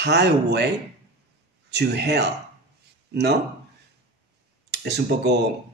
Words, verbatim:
highway to hell, ¿no? Es un poco